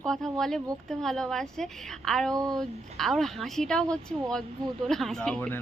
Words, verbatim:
কথা বলে, বকতে ভালোবাসে, আর ওর হাসিটাও হচ্ছে অদ্ভুত। ওর হাসি